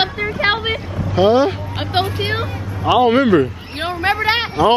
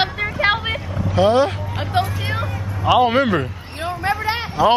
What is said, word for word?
Up there, Calvin? Huh? I told you? I don't remember. You don't remember that? I don't